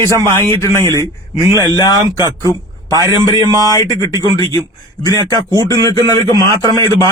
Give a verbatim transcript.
ശേഷം വാങ്ങിയിട്ടുണ്ടെങ്കിൽ നിങ്ങളെല്ലാം കക്കും, പാരമ്പര്യമായിട്ട് കിട്ടിക്കൊണ്ടിരിക്കും. ഇതിനൊക്കെ കൂട്ടു നിൽക്കുന്നവർക്ക് മാത്രമേ ഇത്